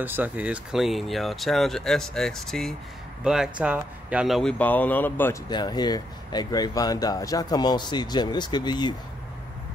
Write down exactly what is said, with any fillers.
This sucker is clean, y'all. Challenger S X T black top. Y'all know we balling on a budget down here at Grapevine Dodge. Y'all come on see Jimmy. This could be you.